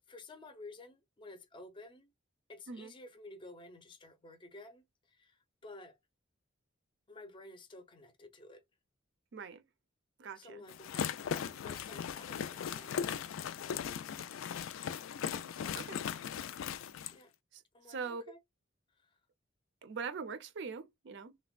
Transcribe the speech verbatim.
for some odd reason, when it's open, it's Mhm. easier for me to go in and just start work again, but my brain is still connected to it. Right. So I'm Gotcha. like, okay, what's gonna happen? Yeah. S I'm like, so, "Okay." whatever works for you, you know?